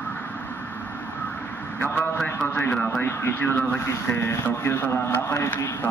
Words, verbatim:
よんばん線ご注意ください。一部座席して特急サダン中行き